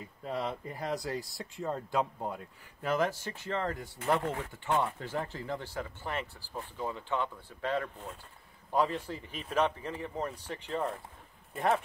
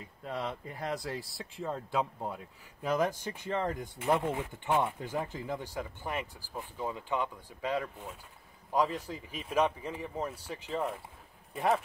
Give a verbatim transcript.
Uh, it has a six-yard dump body. Now that six yard is level with the top. There's actually another set of planks that's supposed to go on the top of this, a batter board. Obviously, to heap it up, you're going to get more than six yards. You have to